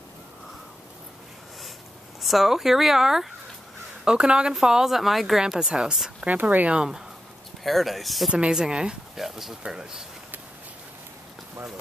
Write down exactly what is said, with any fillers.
So here we are, Okanagan Falls at my grandpa's house, Grandpa Rayom. Paradise. It's amazing, eh? Yeah, this is paradise. My